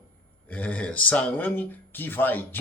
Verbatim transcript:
é, Saame, que vai de